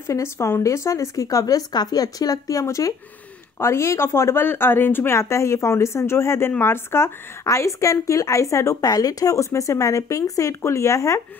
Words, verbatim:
Finish foundation. इसकी coverage काफ़ी अच्छी लगती है मुझे और ये एक अफोर्डेबल रेंज में आता है ये फाउंडेशन जो है। देन मार्स का ice can kill eye shadow palette है, उसमें से मैंने पिंक शेड को लिया है